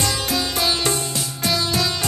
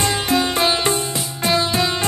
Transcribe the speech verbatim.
(no speech)